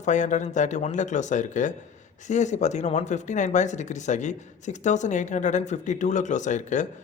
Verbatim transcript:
Five hundred thirty ஒனில் close ஆயிருக்கு. CSC பார்த்தீங்கன்னா one fifty nine points degrees ஆகி six thousand eight hundred and fifty டூவில் close ஆயிருக்கு.